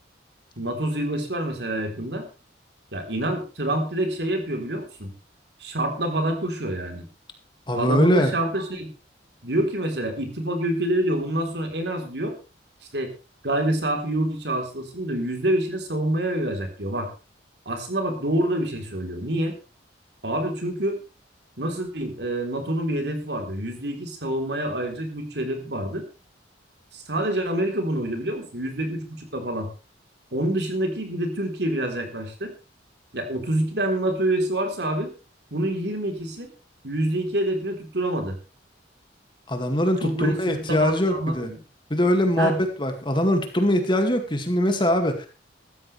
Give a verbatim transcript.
NATO zirvesi var mesela yakında. Ya inan Trump direkt şey yapıyor biliyor musun? Şartla falan koşuyor yani. Abi Adam orada öyle. şartla şey diyor ki mesela ittifak ülkeleri diyor bundan sonra en az diyor işte gayri safi yurt içi hasılasının da yüzde beşini savunmaya ayıracak diyor bak. Aslında bak doğru da bir şey söylüyor. Niye? Abi çünkü nasıl diyeyim e, NATO'nun bir hedefi vardı. yüzde iki savunmaya ayıracak bütçe hedefi vardı. Sadece Amerika bunu öyle biliyor musun? Yüzde üç buçukla falan. Onun dışındaki bir de Türkiye biraz yaklaştı. Ya otuz iki tane NATO üyesi varsa abi bunun yirmi ikisi yüzde iki hedefini tutturamadı. Adamların Çok böyle tutturmaya ihtiyacı yok bir sınırlama. de. Bir de öyle bir Ha, muhabbet var. Adamların tutturmaya ihtiyacı yok ki. Şimdi mesela abi